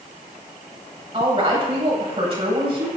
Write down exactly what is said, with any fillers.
All right, we won't hurt her, will you?